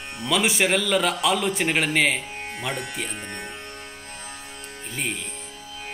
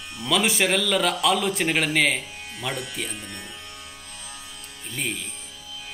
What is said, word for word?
ಮನುಷ್ಯರೆಲ್ಲರ ಆಲೋಚನೆಗಳನ್ನೇ ಮಾಡುತ್ತಿ ಅಂದನು. ಇಲ್ಲಿ